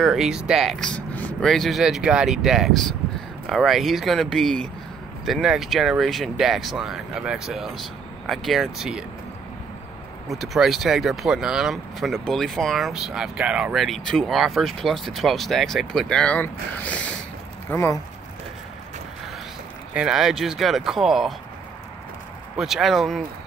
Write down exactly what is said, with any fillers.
He's Dax, Razor's Edge Gotti Dax. Alright, he's going to be the next generation Dax line of X Ls. I guarantee it. With the price tag they're putting on them from the Bully Farms, I've got already two offers plus the twelve stacks they put down. Come on. And I just got a call, which I don't